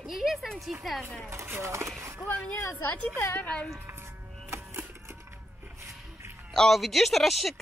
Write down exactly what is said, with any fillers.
Nie jestem cheaterem. Kuba mnie nazywa cheaterem. O, widzisz, teraz się